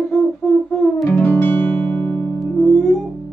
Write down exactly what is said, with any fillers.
(no speech)